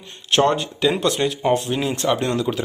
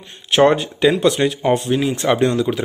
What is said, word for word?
Charge ten percentage of winnings அப்படின்னு வந்து கொடுத்துருக்காங்க.